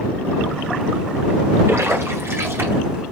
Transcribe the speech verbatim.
(no speech)